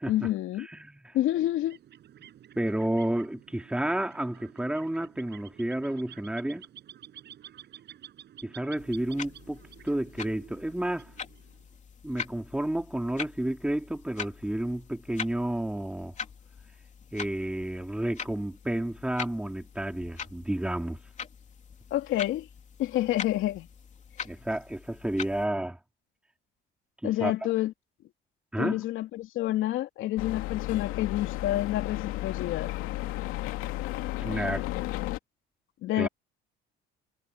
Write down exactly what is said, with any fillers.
Ujú. Pero quizá, aunque fuera una tecnología revolucionaria, quizá recibir un poquito de crédito. Es más, me conformo con no recibir crédito, pero recibir un pequeño eh, recompensa monetaria, digamos. Ok. Esa, esa sería O quizá... sea, tú, tú ¿Ah? eres una persona, eres una persona que gusta de la reciprocidad, Una- de